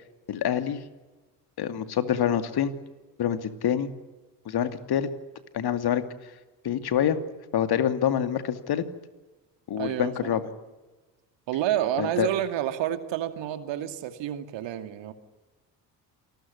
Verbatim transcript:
الاهلي آه، متصدر فرق نقطتين، بيراميدز التاني، والزمالك التالت. اي نعم الزمالك بعيد شويه، فهو تقريبا ضامن المركز التالت ايوه والبنك فاهم. الرابع. والله انا فانت عايز اقول لك على حوار الثلاث نقط ده لسه فيهم كلام يعني.